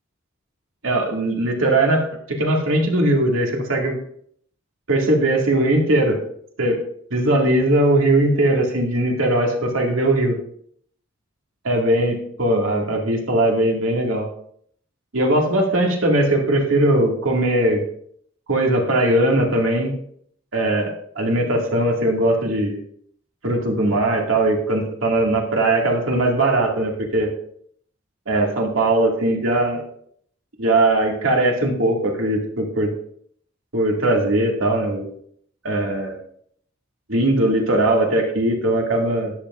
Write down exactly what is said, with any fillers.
É, Niterói na- fica na frente do rio, daí você consegue perceber assim o rio inteiro. Você visualiza o rio inteiro, assim, de Niterói, você consegue ver o rio. É bem, pô, a, a vista lá é bem, bem legal. E eu gosto bastante também, assim, eu prefiro comer coisa praiana também, é, alimentação, assim, eu gosto de frutos do mar e tal, e quando você tá na, na praia acaba sendo mais barato, né? Porque é, São Paulo, assim, já, já encarece um pouco, acredito, por, por, por trazer e tal, né? É, vindo do litoral até aqui, então acaba